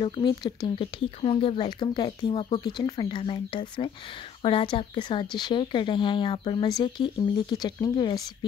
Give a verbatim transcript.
लोग उम्मीद करती हूँ कि ठीक होंगे। वेलकम कहती हूँ आपको किचन फंडामेंटल्स में। और आज आपके साथ जो शेयर कर रहे हैं यहाँ पर मज़े की इमली की चटनी की रेसिपी।